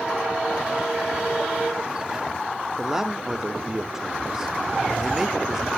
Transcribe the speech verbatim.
The latter are the real terms. They make up as